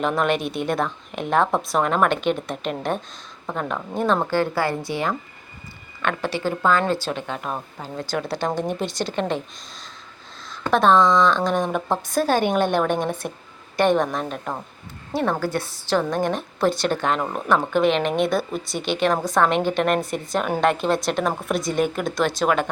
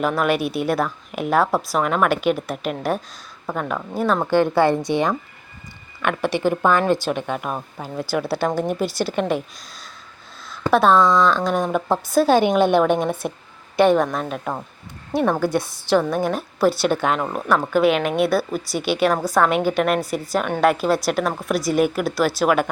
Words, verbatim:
എന്നുള്ള രീതിയിൽ ഇതാ എല്ലാ പപ്സും അങ്ങനെ മടക്കി എടുത്തിട്ടുണ്ട്. അപ്പോൾ കണ്ടോ, ഇനി നമുക്ക് ഒരു കാര്യം ചെയ്യാം, അടുപ്പത്തേക്ക് ഒരു പാൻ വെച്ച് കൊടുക്കാം കേട്ടോ. പാൻ വെച്ച് കൊടുത്തിട്ട് നമുക്ക് ഇനി പിരിച്ചെടുക്കണ്ടേ. അപ്പോൾ അതാ അങ്ങനെ നമ്മുടെ പപ്സ് കാര്യങ്ങളെല്ലാം ഇവിടെ ഇങ്ങനെ സെറ്റായി വന്നിട്ടുണ്ട് കേട്ടോ. ഇനി നമുക്ക് ജസ്റ്റ് ഒന്ന് ഇങ്ങനെ പൊരിച്ചെടുക്കാനുള്ളൂ. നമുക്ക് വേണമെങ്കിൽ ഇത് ഉച്ചയ്ക്കൊക്കെ നമുക്ക് സമയം കിട്ടുന്നതനുസരിച്ച് ഉണ്ടാക്കി വെച്ചിട്ട് നമുക്ക് ഫ്രിഡ്ജിലേക്ക് എടുത്ത് വെച്ച് കൊടുക്കാം.